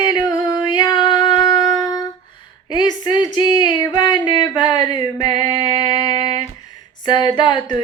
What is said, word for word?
Hallelujah. इस जीवन भर मैं सदा